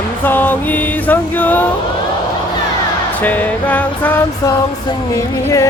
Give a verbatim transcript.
삼성이 성교 최강 삼성 승리 위해